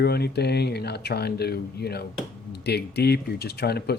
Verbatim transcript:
do anything. You're not trying to, you know, dig deep. You're just trying to put